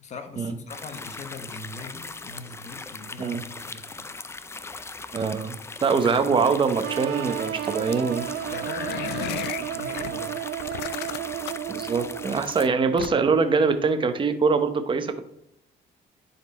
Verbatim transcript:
بصراحة بس مم. بصراحة أنا شايف الإنجليزي إنهم الاتنين مم. كلمتين مختلفين. آه. لا، وذهاب وعودة ماتشين مش طبيعيين. بالظبط، احسن يعني. بص، لولا الجانب التاني كان فيه كورة برضو كويسة، كنت